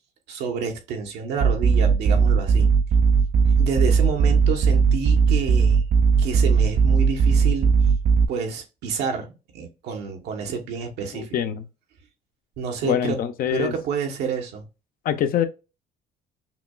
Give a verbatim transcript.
sobreextensión de la rodilla, digámoslo así. Desde ese momento sentí que, que se me es muy difícil pues pisar eh, con, con ese pie en específico. Entiendo. No sé, Bueno, creo, creo que entonces, puede ser eso. ¿a qué se